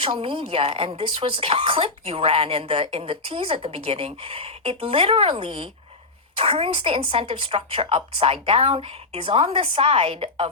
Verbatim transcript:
media, and this was a clip you ran in the in the tease at the beginning, it literally turns the incentive structure upside down, is on the side of